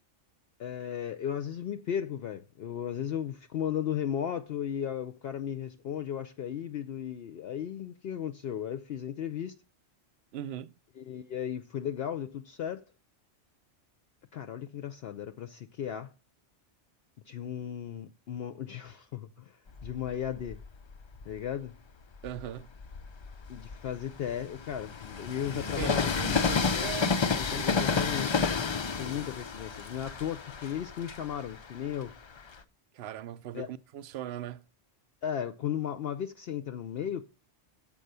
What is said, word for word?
É, eu às vezes me perco, velho. Eu às vezes eu fico mandando remoto e a- o cara me responde, eu acho que é híbrido e aí o que que aconteceu? Aí eu fiz a entrevista Uhum. e aí foi legal, deu tudo certo. Cara, olha que engraçado, era para ser Q A de um uma, de, um- de uma E A D, tá ligado? Aham. E de fazer teste, cara, e eu já trabalhava com inteligência, com inteligência realmente, com muita coincidência. Não é à toa que foi eles que me chamaram, que nem eu. Caramba, pra ver É, como funciona, né? é, quando uma, uma vez que você entra no meio,